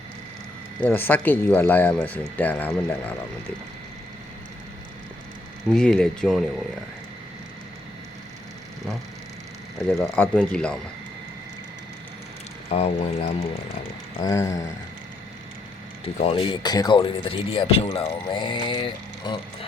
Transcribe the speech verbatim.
အဲ့တော့ circuit ကြီးကလာရမယ်ဆိုရင်တန်လားမတန်လားတော့မသိဘူးမီးကြီးလည်းကျွန်းနေပုံရတယ်နော်အဲ့ကြတော့အသွင်းကြည့်လောက်မှာအာဝင်လားမဝင်လားပေါ့အာဒီကောင်လေးခဲကောက်လေးတွေတတိယဖြုတ်လာအောင်မယ်ဟုတ်